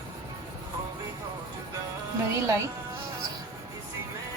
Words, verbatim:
very light.